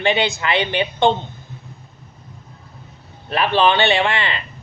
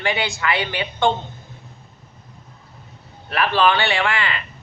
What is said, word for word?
ไม่ได้ใช้เม็ดตุ้มรับรองได้เลยว่า